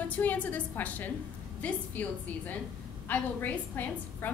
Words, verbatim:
To answer this question, this field season, I will raise plants from